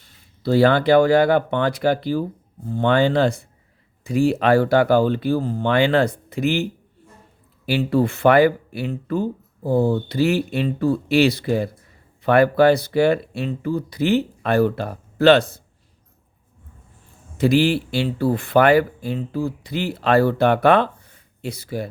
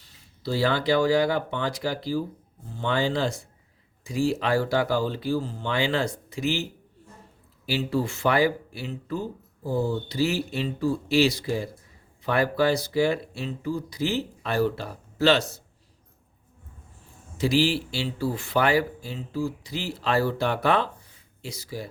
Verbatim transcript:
तो यहाँ क्या हो जाएगा, पाँच का क्यूब माइनस थ्री आयोटा का whole cube minus three into five into three into ए स्क्वायर, फाइव का square into three iota plus three into five into three iota का स्क्वायर।